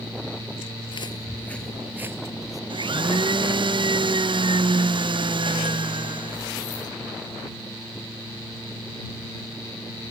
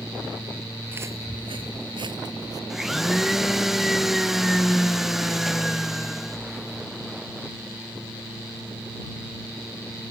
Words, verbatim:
(no speech)